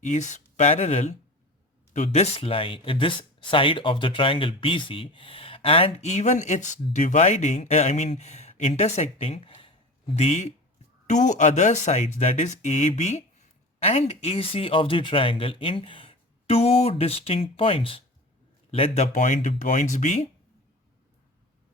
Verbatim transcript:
is parallel to this line, this side of the triangle B C, and even it's dividing, uh, I mean intersecting the two other sides, that is A B and A C of the triangle in two distinct points. Let the point points be